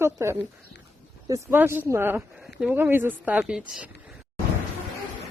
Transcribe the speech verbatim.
kotem. Jest ważna. Nie mogłam jej zostawić.